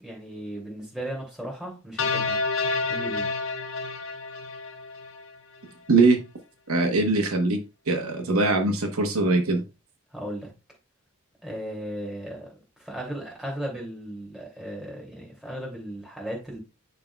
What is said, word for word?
يعني بالنسبة لي أنا بصراحة مش هاخدها. قولي ليه. ليه؟ آه، ايه اللي يخليك آه، تضيع على نفسك فرصة زي كده؟ هقول لك. آه، في أغلب أغلب ال آه، يعني في أغلب الحالات